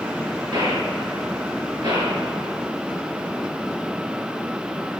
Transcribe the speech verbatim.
(no speech)